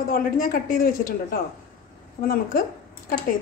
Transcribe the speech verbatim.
അത് ഓൾറെഡി ഞാൻ കട്ട് ചെയ്ത് വെച്ചിട്ടുണ്ട് കേട്ടോ. അപ്പോൾ നമുക്ക് കട്ട് ചെയ്ത്